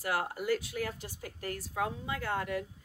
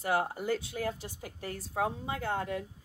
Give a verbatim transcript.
So literally I've just picked these from my garden